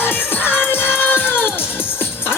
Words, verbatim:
(no speech)